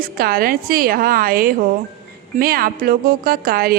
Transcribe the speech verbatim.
इस कारण से यहाँ आए हो। मैं आप लोगों का कार्य